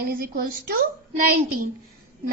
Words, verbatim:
is equals to nineteen.